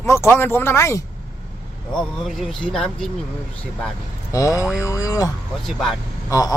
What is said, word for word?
มาขอเงินผมทำไมอ๋อผมจะซื้อน้ำกินอยู่สิบบาทอ๋อขอสิบบาทอ๋อ